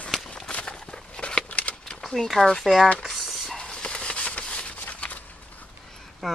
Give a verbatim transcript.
Queen Carfax.